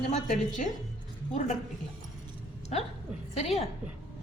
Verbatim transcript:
கொஞ்சமாக தெளித்து உருண்டை பிடிக்கலாம். ஆ சரியா?